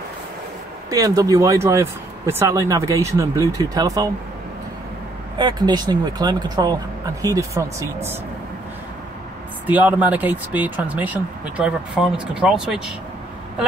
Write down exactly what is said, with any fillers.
B M W iDrive with satellite navigation and Bluetooth telephone, air conditioning with climate control and heated front seats. It's the automatic eight speed transmission with driver performance control switch,